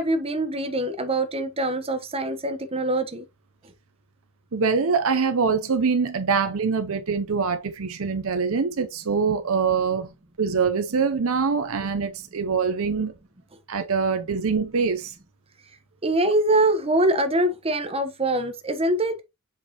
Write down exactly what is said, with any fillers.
Have you been reading about in terms of science and technology? Well, I have also been dabbling a bit into artificial intelligence. It's so uh, preservative now and it's evolving at a dizzying pace. A I is a whole other can of worms, isn't it?